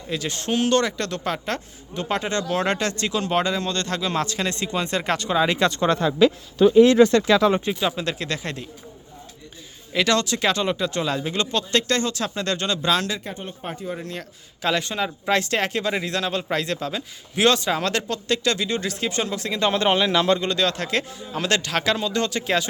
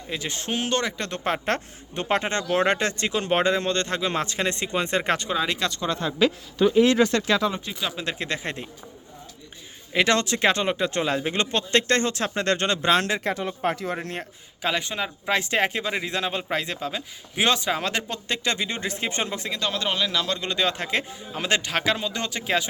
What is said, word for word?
এই যে সুন্দর একটা দোপাট্টা, দোপাট্টাটা বর্ডারটা চিকন বর্ডারের মধ্যে থাকবে, মাঝখানে সিকোয়েন্সের কাজ করা আরই কাজ করা থাকবে। তো এই ড্রেসের ক্যাটালগটি একটু আপনাদেরকে দেখাই দিই। এটা হচ্ছে ক্যাটালগটা চলে আসবে, এগুলো প্রত্যেকটাই হচ্ছে আপনাদের জন্য ব্র্যান্ডের ক্যাটালগ পার্টি ওয়ারের নিয়ে কালেকশন, আর প্রাইসটা একেবারে রিজনেবল প্রাইসে পাবেন। ভিউয়ার্সরা আমাদের প্রত্যেকটা ভিডিও ডিসক্রিপশন বক্সে কিন্তু আমাদের অনলাইন নাম্বারগুলো দেওয়া থাকে। আমাদের ঢাকার মধ্যে হচ্ছে ক্যাশ